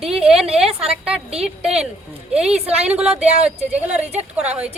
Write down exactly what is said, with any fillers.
D N S আর একটা D ten এই স্যালাইনগুলো দেওয়া হচ্ছে, যেগুলো রিজেক্ট করা হয়েছে।